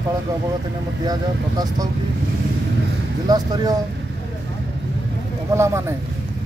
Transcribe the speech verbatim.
अवगत दिया जाए प्रकाश था कि जिला स्तरीय अमला माने